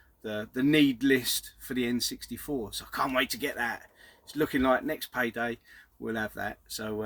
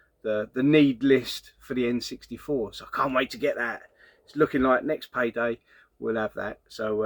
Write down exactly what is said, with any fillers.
the the need list for the N sixty-four. So I can't wait to get that. It's looking like next payday we'll have that. So